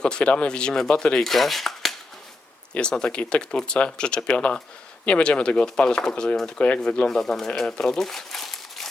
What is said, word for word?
Otwieramy, widzimy bateryjkę. Jest na takiej tekturce przyczepiona. Nie będziemy tego odpalać, pokazujemy tylko jak wygląda dany produkt.